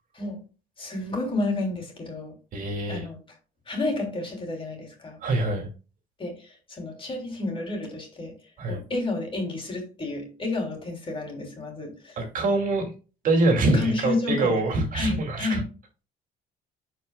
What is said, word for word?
もう、すんごく細かいんですけど、あええ。の、華やかっておっしゃってたじゃないですか。はいはい。で、そのチアリーディングのルールとして、もうはい。笑顔で演技するっていう笑顔の点数があるんです、まず。あ、顔も大事なんですよ顔のね。顔表情から、笑顔、はい、そうなんですか。はい。